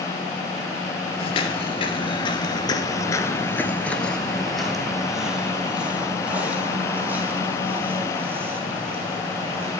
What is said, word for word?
(no speech)